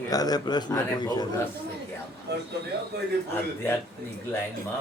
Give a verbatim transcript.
કાલે પ્રશ્ન પૂછ્યો આધ્યાત્મિક લાઈનમાં